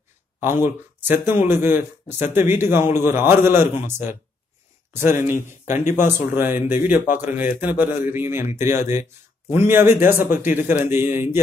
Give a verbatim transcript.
அவங்க செத்தவங்களுக்கு செத்த வீட்டுக்கு அவங்களுக்கு ஒரு ஆறுதலாக இருக்கணும் சார். சார் நீ கண்டிப்பாக சொல்கிறேன், இந்த வீடியோ பார்க்குறவங்க எத்தனை பேர் இருக்கிறீங்கன்னு எனக்கு தெரியாது. உண்மையாகவே தேசபக்தி இருக்கிற இந்த இந்தியா